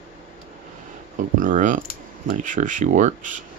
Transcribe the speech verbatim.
Open her up, make sure she works.